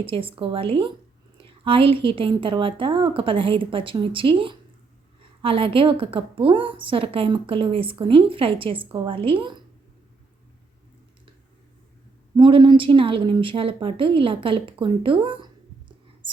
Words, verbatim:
చేసుకోవాలి. Oil heat అయిన తర్వాత ఒక పదహైదు పచ్చిమిర్చి అలాగే ఒక కప్పు సొరకాయ ముక్కలు వేసుకొని ఫ్రై చేసుకోవాలి. మూడు నుంచి నాలుగు నిమిషాల పాటు ఇలా కలుపుకుంటూ